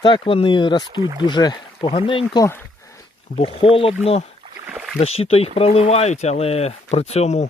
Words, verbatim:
Так вони ростуть дуже поганенько, бо холодно. Дощі то їх проливають, але при цьому